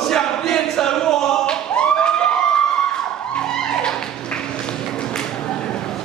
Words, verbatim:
想变成我。